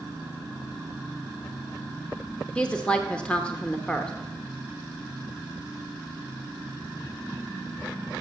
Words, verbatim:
She was disliked Miss Thompson from the first.